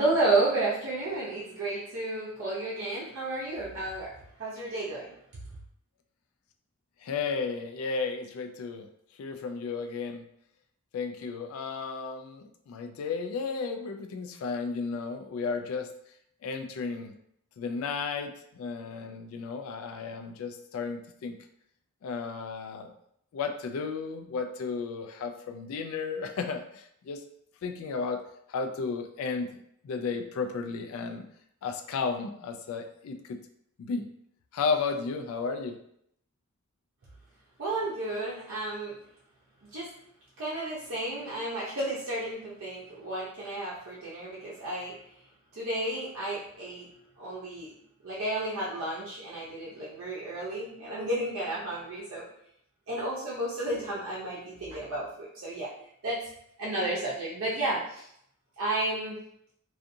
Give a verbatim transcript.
Hello, good afternoon. It's great to call you again. How are you? How, how's your day going? Hey, yeah, it's great to hear from you again. Thank you. Um, my day, yeah, everything's fine. You know, we are just entering to the night, and you know, I, I am just starting to think uh, what to do, what to have from dinner. Just thinking about how to end the day properly and as calm as uh, it could be. How about you? How are you? Well, I'm good. Um, just kind of the same. I'm actually starting to think what can I have for dinner because I today I ate only like I only had lunch and I did it like very early and I'm getting kind of hungry. So and also most of the time I might be thinking about food. So yeah, that's another subject. But yeah, I'm